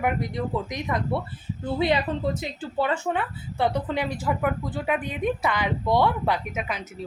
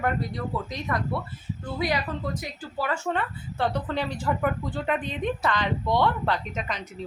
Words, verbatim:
এবার ভিডিও করতেই থাকবো। রুহি এখন করছে একটু পড়াশোনা, ততক্ষণে আমি ঝটপট পুজোটা দিয়ে দিই, তারপর বাকিটা কন্টিনিউ।